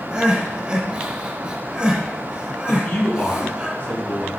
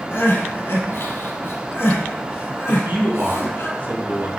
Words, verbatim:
You are the boy.